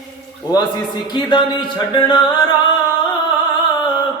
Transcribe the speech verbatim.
ਉਹ ਅਸੀਂ ਸਿੱਖੀ ਦਾ ਨਹੀਂ ਛੱਡਣਾ ਰਾਹ,